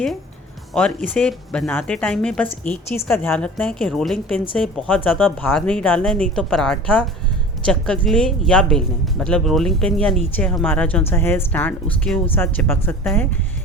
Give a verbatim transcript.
और इसे बनाते टाइम में बस एक चीज़ का ध्यान रखना है कि रोलिंग पिन से बहुत ज़्यादा भार नहीं डालना है, नहीं तो पराठा चक्कले या बेलने मतलब रोलिंग पिन या नीचे हमारा जो सा है स्टैंड उसके साथ चिपक सकता है।